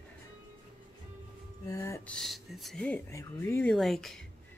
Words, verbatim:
That's, that's it. I really like